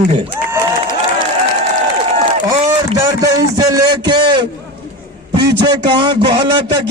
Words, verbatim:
और दर्द से लेके पीछे कहां ग्वाला तक